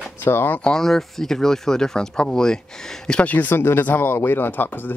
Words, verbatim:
So I wonder if you could really feel the difference. Probably, especially because it doesn't have a lot of weight on the top because